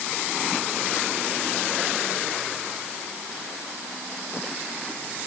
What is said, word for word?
(no speech)